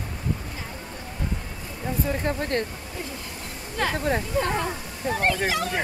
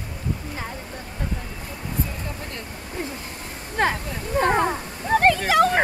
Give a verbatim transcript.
Não, senhora, acabou de. Não, não, não.